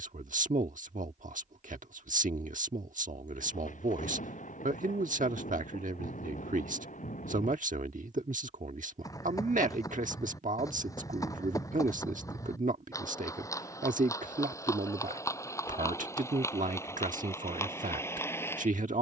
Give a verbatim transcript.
were the smallest of all possible kettles, with singing a small song in a small voice, her inward satisfaction evidently increased, so much so indeed that Missus Cornby smiled. "A Merry Christmas, Bob," said Scrooge, with an earnestness that could not be mistaken, as he clapped him on the back. Tart didn't like dressing for effect. She had